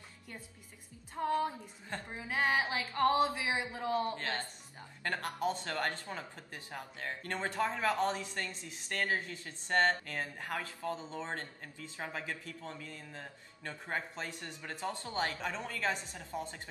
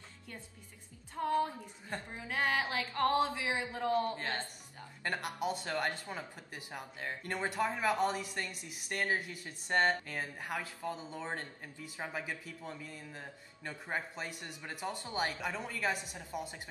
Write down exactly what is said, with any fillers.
he has to be six feet tall, he needs to be brunette, like all of your little yes. list of stuff. And also, I just want to put this out there. You know, we're talking about all these things, these standards you should set, and how you should follow the Lord and, and be surrounded by good people and be in the, you know, correct places. But it's also like, I don't want you guys to set a false expectation